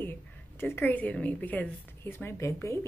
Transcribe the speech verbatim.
Which is crazy to me because he's my big baby.